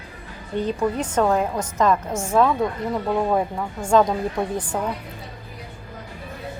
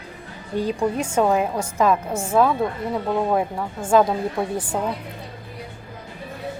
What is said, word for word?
Її повісили ось так ззаду і не було видно. Ззаду її повісили.